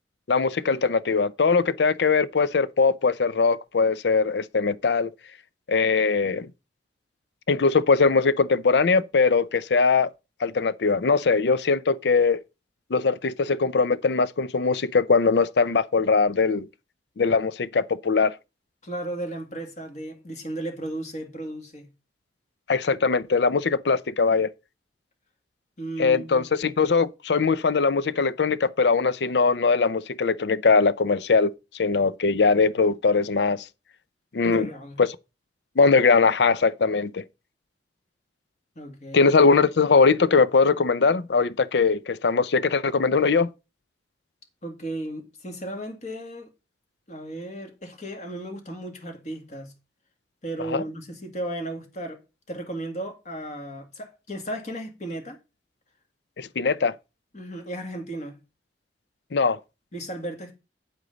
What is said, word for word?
La música alternativa, todo lo que tenga que ver, puede ser pop, puede ser rock, puede ser este metal, eh, incluso puede ser música contemporánea, pero que sea alternativa. No sé, yo siento que los artistas se comprometen más con su música cuando no están bajo el radar del, de la música popular. Claro, de la empresa, de diciéndole produce, produce. Exactamente, la música plástica, vaya. Mm, Entonces, incluso soy muy fan de la música electrónica, pero aún así no, no de la música electrónica, la comercial, sino que ya de productores más, mm, underground. pues, underground, ajá, exactamente. Ok. ¿Tienes algún artista favorito que me puedas recomendar? Ahorita que, que estamos, ya que te recomendé uno yo. Ok, sinceramente, a ver, es que a mí me gustan muchos artistas, pero Ajá. no sé si te vayan a gustar. Te recomiendo a... o sea, ¿quién sabes quién es Spinetta? Spinetta. Ujú, es argentino. No. Luis Alberto